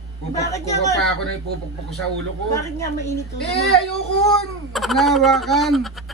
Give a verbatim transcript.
Bakit nga ba? Pa ako na ipupukpok ko sa ulo ko. Bakit nga mainit ulo mo? Eh, ayoko! Nawakan!